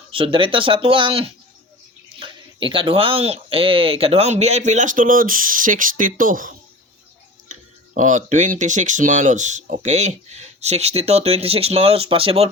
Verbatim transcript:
So direta sa tuang ikaduhang eh ikaduhang V I P last to loads sixty-two. Oh, twenty-six mga lods. Okay? sixty-two, twenty-six mga lods. Possible